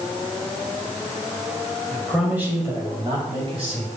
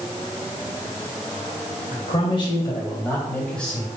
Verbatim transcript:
I promise you that I will not make a scene.